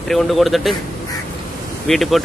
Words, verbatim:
കൊണ്ട് കൊടുത്തിട്ട് വീട്ടിൽ പോയിട്ട്